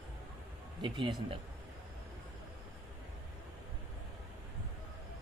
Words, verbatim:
Definition দেখো।